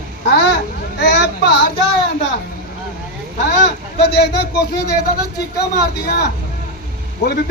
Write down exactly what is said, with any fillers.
ਹਾਂ ਇਹ ਭਾਰ ਜਾ ਜਾਂਦਾ ਹਾਂ ਤੇ ਦੇਖਦਾ ਕੁਛ ਨਹੀਂ ਦੇਖਦਾ ਤੇ ਚੀਕਾਂ ਮਾਰਦੀਆਂ ਬੋਲ